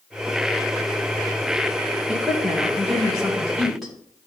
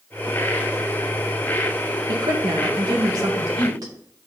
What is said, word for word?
They could now and gave them something to eat.